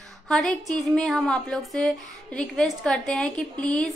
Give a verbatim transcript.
हर एक चीज़ में हम आप लोग से रिक्वेस्ट करते हैं कि प्लीज़